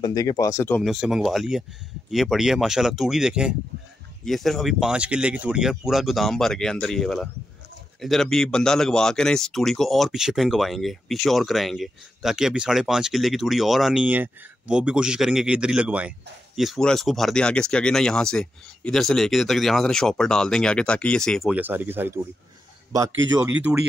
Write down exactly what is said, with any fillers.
बंदे के पास से, तो हमने उससे मंगवा ली है। ये पड़ी है माशाल्लाह तूड़ी, देखें ये सिर्फ अभी पाँच किले की तूड़ी है, पूरा गोदाम भर गया अंदर ये वाला। इधर अभी बंदा लगवा के ना इस तूड़ी को और पीछे फेंकवाएंगे, पीछे और कराएंगे, ताकि अभी साढ़े पाँच किले की तूड़ी और आनी है, वो भी कोशिश करेंगे कि इधर ही लगवाएं। ये पूरा इसको भर दें आगे, इसके आगे ना यहाँ से इधर से लेके तक यहाँ से ना शॉपर डाल देंगे आगे, ताकि ये सेफ़ हो जाए सारी की सारी तूड़ी। बाकी जो अगली तूड़ी